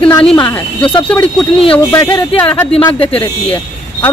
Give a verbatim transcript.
नानी माँ है जो सबसे बड़ी कुटनी है, वो बैठे रहती है और हर दिमाग देते रहती है।